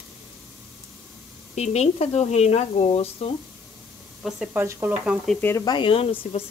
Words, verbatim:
Pimenta do reino a gosto. Você pode colocar um tempero baiano, se você